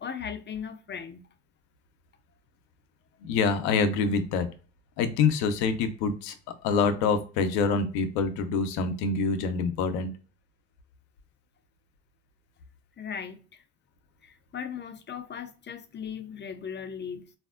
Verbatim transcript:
or helping a friend. Yeah, I agree with that. I think society puts a lot of pressure on people to do something huge and important. Right. But most of us just live regular lives.